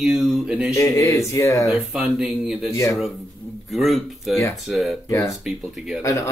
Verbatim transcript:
new initiative. It is, yeah. They're funding this yeah. sort of group that yeah. uh, pulls yeah. people together. And